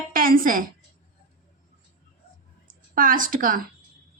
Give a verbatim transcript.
tense है past का,